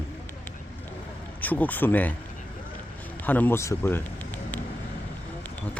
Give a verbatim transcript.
추국수매 하는 모습을